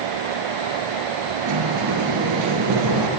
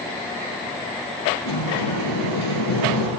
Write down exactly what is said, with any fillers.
(no speech)